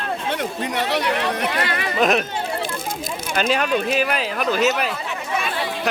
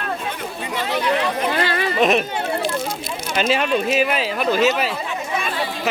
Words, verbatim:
อันนี้เขาดูที่ไว้เขาดูที่ไว้